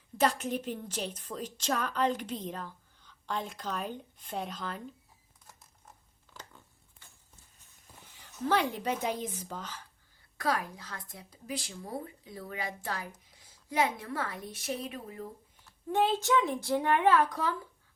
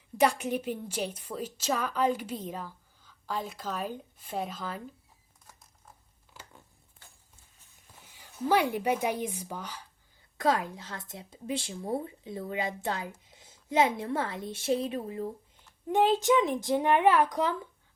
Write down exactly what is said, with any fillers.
Dak li pinġejt fuq iċ-ċaqqa l-kbira għal Karl ferħan. Malli beda jisbaħ, Karl ħaseb biex imur lura d-dar. L-annimali xejrulu: "Nerġa' niġi narakom